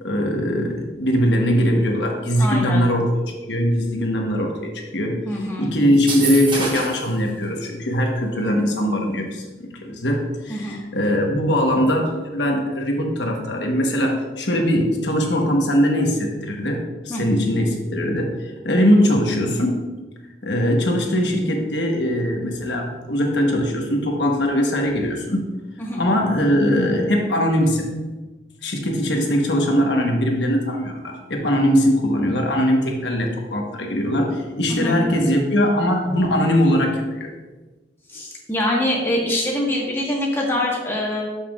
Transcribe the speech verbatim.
e, birbirlerine girebiliyorlar. Gizli gündemler Aynen. ortaya çıkıyor, gizli gündemler ortaya çıkıyor. Hı hı. İkili ilişkileri çok yanlış anlayabiliyoruz çünkü her kültürden insan barınıyor bizim ülkemizde. Hı hı. E, bu bağlamda ben reboot taraftarıyım. Mesela şöyle bir çalışma ortamı sende ne hissettirirdi? Senin için ne hissettirirdi? E, remote çalışıyorsun. E, çalıştığın şirkette e, mesela uzaktan çalışıyorsun, toplantılara vesaire giriyorsun. Hı hı. Ama e, hep anonimsin. Şirket içerisindeki çalışanlar anonim, birbirlerini tanımıyorlar. Hep anonim isim kullanıyorlar, anonim teklerle toplantılara giriyorlar. İşleri herkes yapıyor ama bunu anonim olarak yapıyor. Yani e, işlerin birbiriyle ne kadar... E...